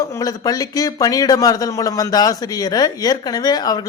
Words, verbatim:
உங்களது பள்ளிக்கு பணியிட மாறுதல் மூலம் வந்த ஆசிரியரை ஏற்கனவே அவர்கள்